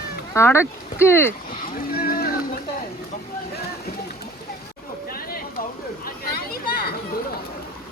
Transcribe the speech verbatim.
അടക്ക്